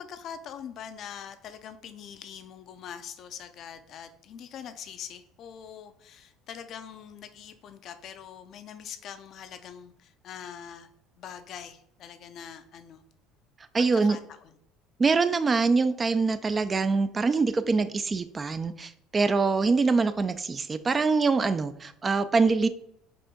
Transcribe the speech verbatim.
Pagkakataon ba na talagang pinili mong gumastos agad at hindi ka nagsisi o talagang nag-iipon ka pero may na-miss kang mahalagang, ah, bagay talaga na ano, Ayun, pagkakataon? meron naman yung time na talagang parang hindi ko pinag-isipan, pero hindi naman ako nagsisi. Parang yung ano, ah, panlilip